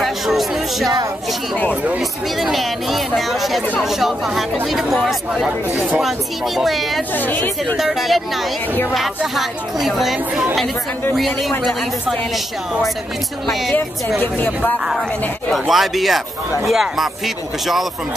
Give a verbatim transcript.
Pressure's new show. She used to be the nanny, and now she has a new show called Happily Divorced. We're on T V Land. It's ten thirty at night. After Hot in Cleveland, and it's a really, really funny show. So if you tune in, it's really, really good. Y B F. Yes. My people, because y'all are from